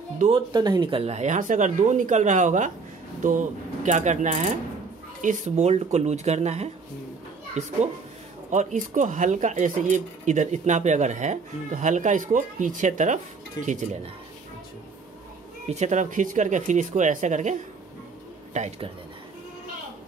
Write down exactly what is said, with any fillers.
दो तो नहीं निकल रहा है। यहाँ से अगर दो निकल रहा होगा तो क्या करना है, इस बोल्ट को लूज करना है इसको, और इसको हल्का, जैसे ये इधर इतना पे अगर है तो हल्का इसको पीछे तरफ खींच लेना है, पीछे तरफ खींच करके फिर इसको ऐसे करके टाइट कर देना है।